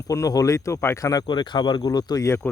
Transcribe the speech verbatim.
সম্পন্ন হলেই তো পায়খানা করে খাবারগুলো তো ইয়ে